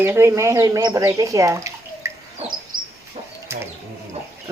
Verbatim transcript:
เฮ้ยแม่เฮ้ยแม่บ่ได้จะเขีย